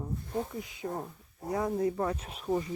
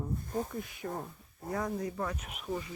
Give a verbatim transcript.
Поки що я не бачу схожої